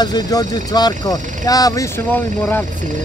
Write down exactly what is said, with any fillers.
Kaže Đorđe Čvarko, ja više volim Moravcije.